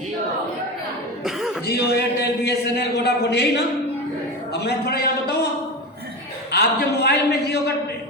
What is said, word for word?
Jio Airtel B S N L Vodafone, यही ना। अब मैं थोड़ा यहाँ बताऊँ, आप जब मोबाइल में जियो का